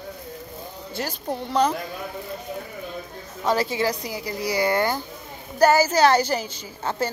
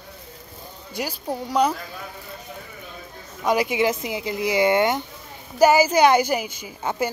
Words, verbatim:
de espuma. Olha que gracinha que ele é. dez reais, gente. Apenas.